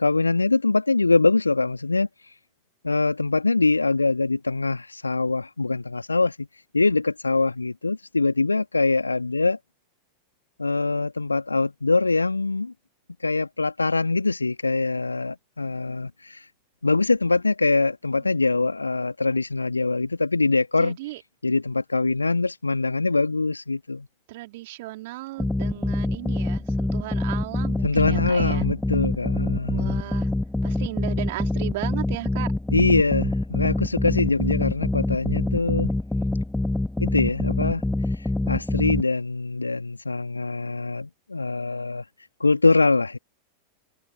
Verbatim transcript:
kawinannya itu tempatnya juga bagus loh, Kak, maksudnya, eee, tempatnya di agak-agak di tengah sawah bukan tengah sawah sih, jadi deket sawah gitu, terus tiba-tiba kayak ada, eee, tempat outdoor yang kayak pelataran gitu sih, kayak, eee, bagus ya tempatnya, kayak tempatnya Jawa, eee, tradisional Jawa gitu, tapi didekor Jadi jadi tempat kawinan, terus pemandangannya bagus gitu. tradisional dengan ini ya, sentuhan alam mungkin Sentuhan ya, Kak, alam, ya? betul, Kak, heeh. Wah, pasti indah dan asri banget ya, Kak? Iya, makanya aku suka sih Jogja karena kotanya tuh itu ya, apa, asri dan dan sangat, eee, kultural lah.